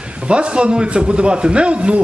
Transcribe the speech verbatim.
Вас планується будувати не одну